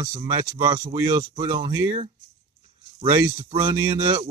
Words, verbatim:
Some Matchbox wheels put on here. Raise the front end up.